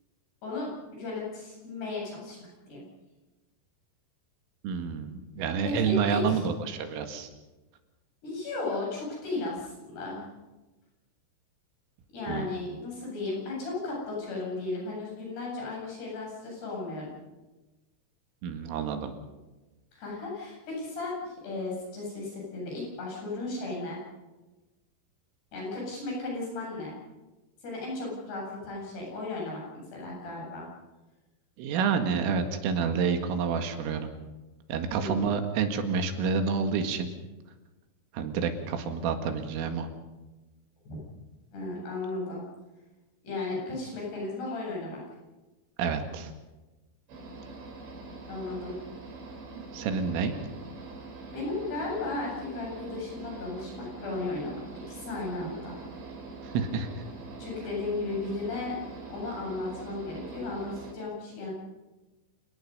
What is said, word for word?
Onu yönetmeye çalışmak diyeyim. Hımm. Yani elin Mümkün ayağına mı değil. dolaşıyor biraz? Yo, çok değil aslında. Yani, Hımm. nasıl diyeyim, hani, çabuk atlatıyorum diyelim. Hani, günlerce aynı şeyden stres olmuyorum. Hımm, anladım. Hı hı. Peki sen, eee, stresli hissettiğinde ilk başvurduğun şey ne? Yani, kaçış mekanizman ne? Seni en çok rahatlatan şey oyun oynamak mesela galiba. Yani, evet, genelde ilk ona başvuruyorum. Yani Hı hı. kafamı en çok meşgul eden o olduğu için, hani, direkt kafamı dağıtabileceğim o. Hıı, anladım. Yani, kaçış mekanizman oyun oynamak. Evet. Anladım. Senin ne? Benim galiba erkek arkadaşıma danışmak ve oyun oynamak. İkisi aynı anda. Çünkü dediğim gibi birine onu anlatmam gerekiyor ve anlatacağım kişi yani